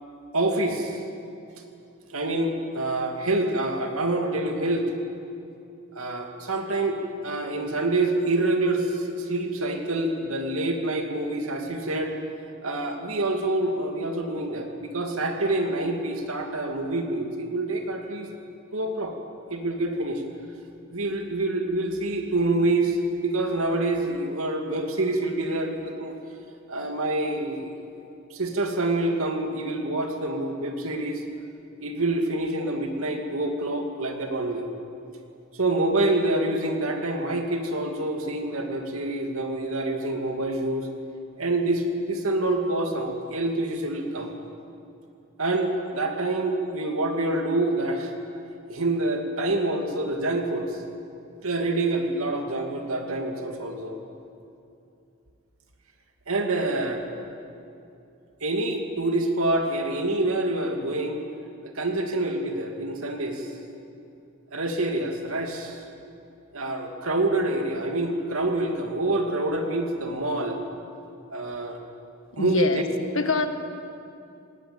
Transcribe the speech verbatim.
office. I mean, uh, health. Uh, I want to tell you health. Uh, sometime uh, in Sundays, irregular s- sleep cycle, the late night movies, as you said, uh, we also uh, we also doing that because Saturday night we start a movie means it will take at least two o'clock. It will get finished. We will we will we will see two movies because nowadays your web series will be there. The- Uh, my sister's son will come. He will watch the mo- web series. It will finish in the midnight two o'clock like that only. So mobile they are using that time. My kids also seeing that web series. Now they are using mobile use, and this this and all cause some health issues will come. And that time we what we will do that in the time also the junk foods. They are eating a lot of junk food that time itself also. And uh, any tourist spot or anywhere you are going, the congestion will be there in Sundays. Rush areas, rush, uh, crowded area. I mean, crowd will come. Overcrowded means the mall, uh, movie Yes, theater. because